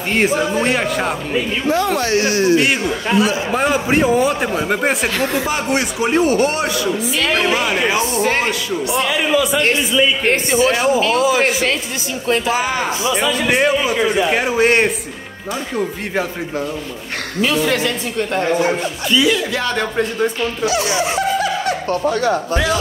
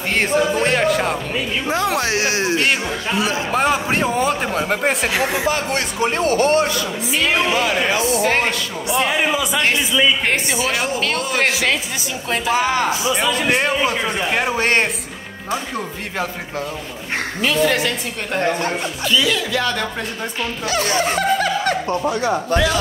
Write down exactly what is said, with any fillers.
Visa, eu não ia achar ruim. Não, mas... Comigo. Mas eu abri ontem, mano. Mas pensa, você compra o bagulho, escolhi o roxo. Falei, mano, é o roxo. Sério, Los Angeles Lakers. Esse roxo é o roxo. mil trezentos e cinquenta. Pá, é o meu controle, eu quero esse. Na hora que eu vi, viado, eu falei, não, mano. mil trezentos e cinquenta reais. Que? Viado, eu preciso de dois controles. Pode pagar.